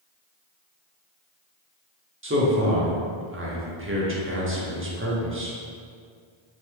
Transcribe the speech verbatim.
So far, I have prepared to answer this purpose.